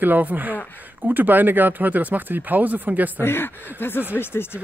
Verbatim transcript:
gelaufen. Ja. Gute Beine gehabt heute, das machte die Pause von gestern. Ja, das ist wichtig. Die